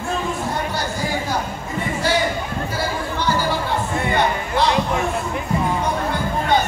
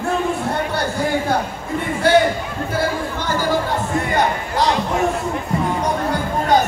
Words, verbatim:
não nos representa e dizer que queremos mais democracia, avanço e desenvolvimento no Brasil.